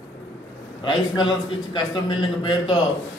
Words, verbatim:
rice మిల్లర్స్కి ఇచ్చి custom milling పేరుతో